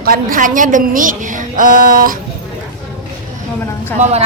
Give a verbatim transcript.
kan hanya demi uh, memenangkan. memenangkan